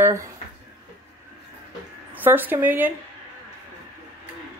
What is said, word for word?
First communion.